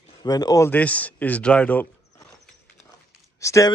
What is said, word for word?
when all this is dried up. Stay with